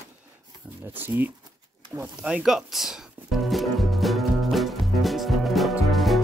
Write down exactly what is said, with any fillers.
And let's see what I got.